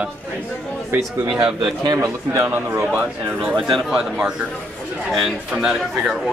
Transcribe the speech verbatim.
Basically, we have the camera looking down on the robot, and it'll identify the marker, and from that it can figure out